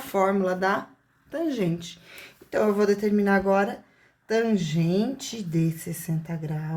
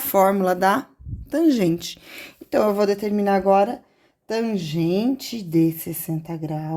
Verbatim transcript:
fórmula da tangente. Então, eu vou determinar agora tangente de sessenta graus.